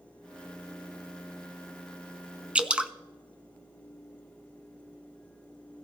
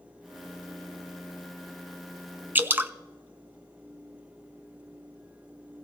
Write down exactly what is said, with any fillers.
(no speech)